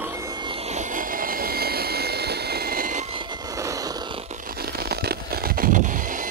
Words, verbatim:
(no speech)